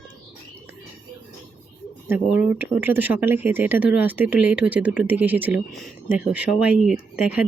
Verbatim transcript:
দেখো ওর ওটা তো সকালে খেয়েছে, এটা ধরো আসতে একটু লেট হয়েছে, দুটোর দিকে এসেছিলো। দেখো সবাই দেখা